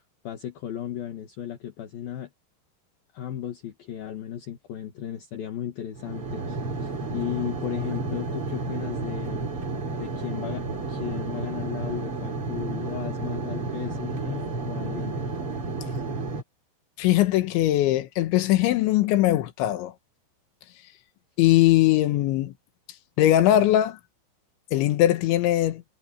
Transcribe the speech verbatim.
pase Colombia, Venezuela, que pasen a ambos y que al menos se encuentren, estaría muy interesante. Y por ejemplo, ¿tú qué opinas de, de quién va, quién va a ganar la UEFA? ¿Tú le das más al P S G o al Inter? Fíjate que el P S G nunca me ha gustado. Y mm, de ganarla, el Inter tiene